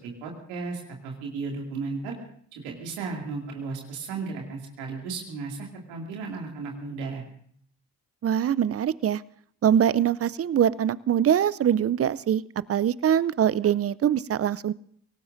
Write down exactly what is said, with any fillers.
seperti podcast atau video dokumenter juga bisa memperluas pesan gerakan sekaligus mengasah keterampilan anak-anak muda. Wah, menarik ya. Lomba inovasi buat anak muda seru juga sih. Apalagi kan kalau idenya itu bisa langsung